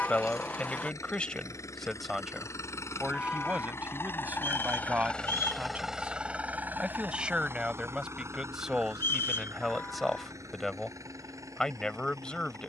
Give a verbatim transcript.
fellow and a good Christian, said Sancho, for if he wasn't, he wouldn't swear by God and his conscience. I feel sure now there must be good souls even in hell itself, the devil. I never observed it.